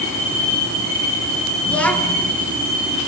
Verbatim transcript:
Yes.